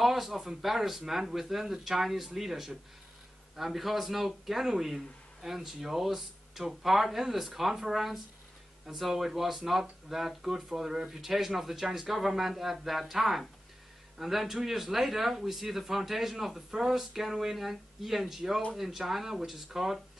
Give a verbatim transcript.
cause of embarrassment within the Chinese leadership, um, because no genuine N G Os took part in this conference, and so it was not that good for the reputation of the Chinese government at that time. And then two years later, we see the foundation of the first genuine E N G O in China, which is called